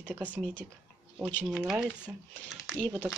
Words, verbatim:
Это косметик. Очень мне нравится. И вот такой